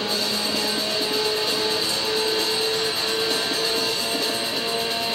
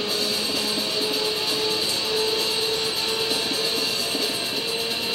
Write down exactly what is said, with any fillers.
(no speech)